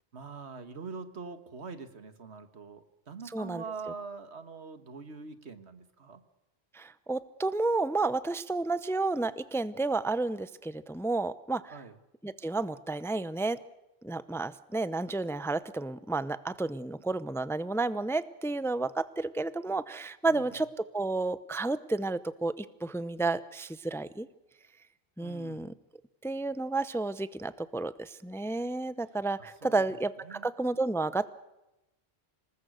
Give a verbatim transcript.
まあ、色々と怖いですよね、そうなると。旦那さんそうなんですよ。は、あの、どういう意見なんですか？夫も、まあ、私と同じような意見ではあるんですけれども、ま、はい。家賃はもったいないよね、なまあ、ね、何十年払ってても、まあ、な後に残るものは何もないもんねっていうのは分かってるけれども、ま、でもちょうん。っとこう、買うってなるとこう一歩踏み出しづらい。ううん。ん、っていうのが正直なところですね。だから、あ、ただそうなんやっぱり価ですね。格もどんどん上がっ